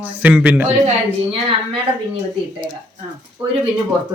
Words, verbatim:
SIM പിന്നെ ഒരു കാര്യം ചെയ്യും, ഞാൻ അമ്മയുടെ പിന്നെ ഇവത്തി ഇട്ടേക്കാം, ഒരു പിന്നെ പുറത്ത്